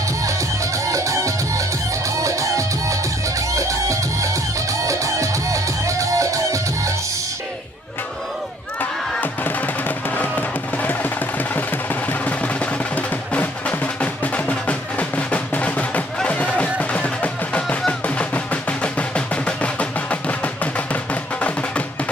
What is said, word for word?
(no speech)